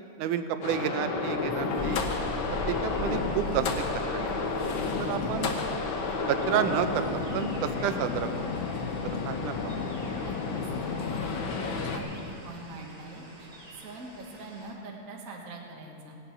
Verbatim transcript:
नवीन कपडे घेणार, हे घेणार, ते त्याच्यामध्ये खूप जास्त एक कचरा आहे. तर आपण कचरा न करता सण कसं काय साजरा करतो? तर सांगणार का? पॉइंट मांडला आहे. सण कचरा न करता साजरा करायचा.